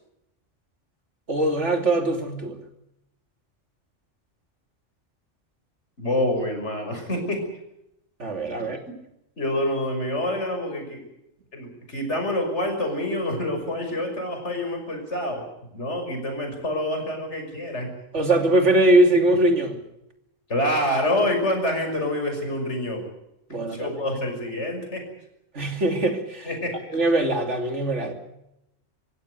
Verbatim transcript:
o donar toda tu fortuna. Wow, mi hermano. A ver, a ver. Yo dono de mi órgano porque quitamos los cuartos míos con los cuales yo he trabajado y yo me he esforzado. No, quítame todos los órganos que quieran. O sea, ¿tú prefieres vivir sin un riñón? Claro, ¿y cuánta gente no vive sin un riñón? Bueno, yo puedo ser el siguiente. También es verdad, también es verdad.